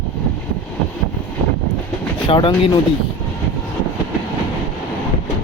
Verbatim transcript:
সারাঙ্গি নদী।